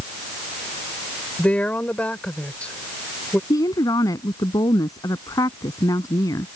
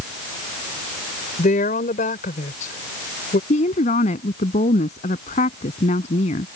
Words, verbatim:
There on the back of it. He entered on it with the boldness of a practiced mountaineer.